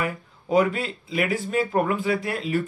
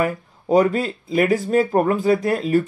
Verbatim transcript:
और भी लेडीज में एक प्रॉब्लम्स रहती हैं